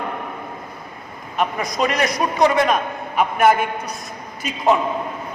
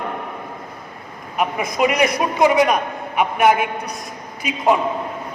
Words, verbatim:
আপনার শরীরে শুট করবে না, আপনি আগে একটু ঠিক হন।